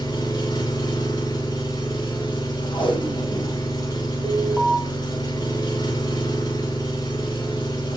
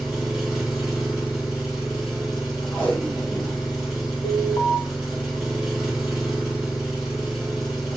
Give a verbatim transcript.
(no speech)